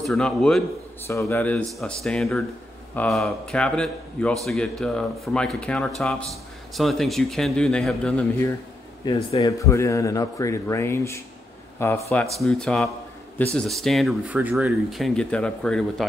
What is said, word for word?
They're not wood, so that is a standard uh, cabinet. You also get uh, Formica countertops. Some of the things you can do, and they have done them here, is they have put in an upgraded range, uh, flat smooth top. This is a standard refrigerator. You can get that upgraded with